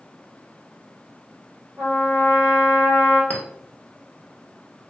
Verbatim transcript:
(no speech)